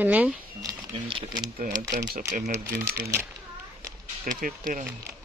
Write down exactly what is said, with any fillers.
Ano? In, in, in times of emergency na. three fifty lang.